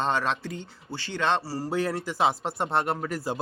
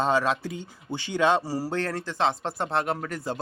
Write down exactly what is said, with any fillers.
रात्री उशिरा मुंबई आणि त्याचा आसपासच्या भागामध्ये जबर